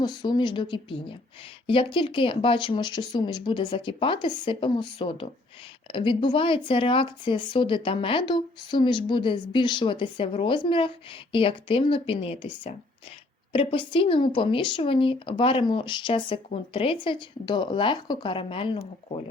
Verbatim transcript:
суміш до кипіння. Як тільки бачимо, що суміш буде закипати, сипемо соду. Відбувається реакція соди та меду, суміш буде збільшуватися в розмірах і активно пінитися. При постійному помішуванні варимо ще секунд тридцять до легко карамельного кольору.